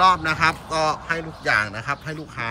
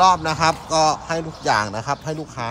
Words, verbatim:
รอบนะครับก็ให้ทุกอย่างนะครับให้ลูกค้า